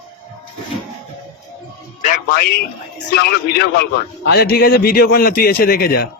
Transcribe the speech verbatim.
দেখ ভাই তুই আমাকে ভিডিও কল কর। আচ্ছা ঠিক আছে, ভিডিও কল না, তুই এসে দেখে যা।